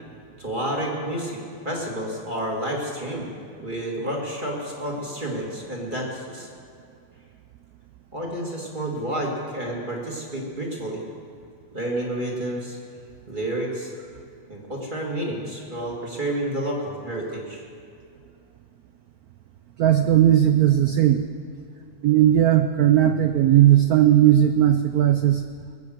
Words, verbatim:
Tuareg music festivals are live streamed with workshops on instruments and dances. Audiences worldwide can participate virtually, learning rhythms, lyrics, and cultural meanings while preserving the local heritage. Classical music does the same. In India, Carnatic and Hindustani music masterclasses